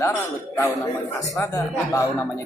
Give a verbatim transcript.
Darah, lu tahu namanya Astrada, lu tahu namanya